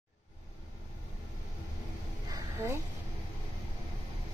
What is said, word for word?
Hi.